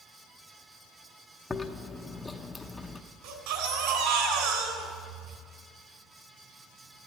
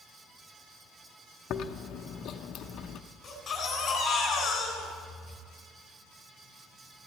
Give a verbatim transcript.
(no speech)